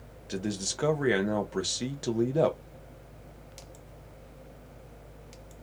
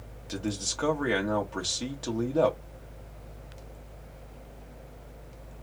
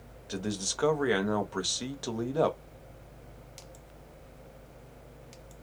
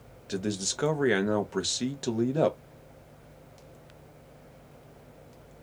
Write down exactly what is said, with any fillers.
To this discovery I now proceed to lead up.